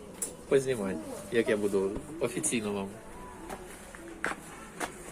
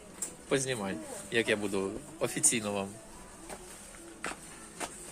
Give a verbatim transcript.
Познімай, як я буду офіційно вам.